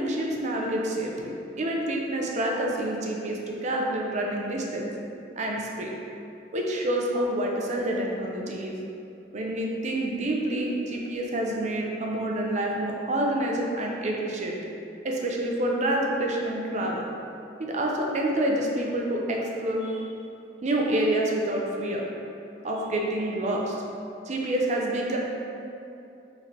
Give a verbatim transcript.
Machines navigate safely. Even fitness trackers use G P S to calculate running distance and speed, which shows how versatile the technology is. When we think deeply, G P S has made a modern life more organized and efficient, especially for transportation and travel. It also encourages people to explore new areas without fear of getting lost. G P S has become